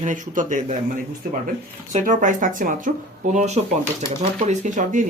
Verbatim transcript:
এখানে সুতা মানে বুঝতে পারবেন। সো এটার প্রাইস থাকছে মাত্র পনেরোশো পঞ্চাশ টাকা। ঝটপট স্ক্রিনশট দিয়ে